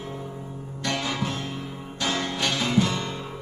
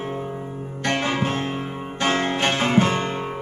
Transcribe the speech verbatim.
(no speech)